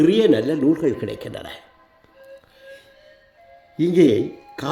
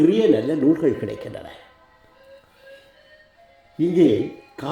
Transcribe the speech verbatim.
நிறைய நல்ல நூல்கள் கிடைக்கின்றன. இங்கே